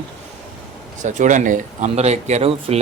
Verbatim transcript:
so చూడండి అందరూ ఎక్కారు, ఫుల్